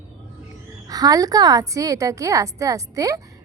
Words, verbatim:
হালকা আঁচে এটাকে আস্তে আস্তে